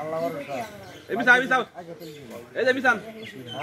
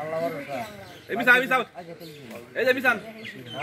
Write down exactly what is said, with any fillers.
আল্লাহ ভরসা। এই বিছান বিছান এই যে বিছান।